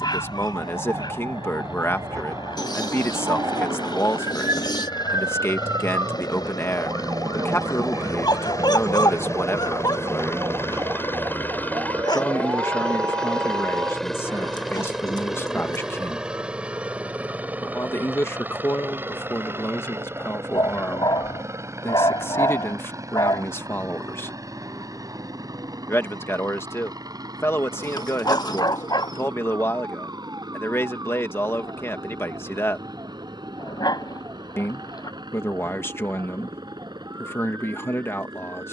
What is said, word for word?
at this moment as if a kingbird were after it, and beat itself against the walls for it, and escaped again to the open air, but Captain Littlepage took no notice whatever of the flurry. The strong English army was promptly raised and sent against the new Scottish king. While the English recoiled before the blows of his powerful arm, they succeeded in routing his followers. The regiment's got orders too. A fellow had seen him go to headquarters, told me a little while ago, and they're raising blades all over camp. Anybody can see that. With their wives joined them, preferring to be hunted outlaws